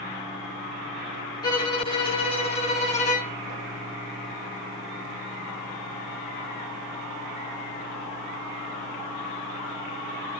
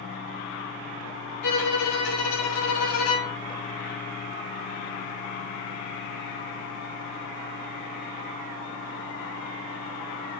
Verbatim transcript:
(no speech)